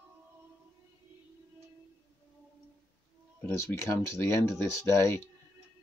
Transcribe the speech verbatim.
But as we come to the end of this day,